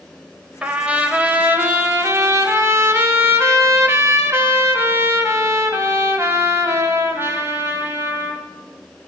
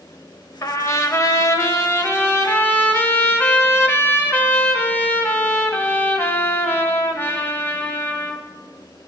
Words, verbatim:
(no speech)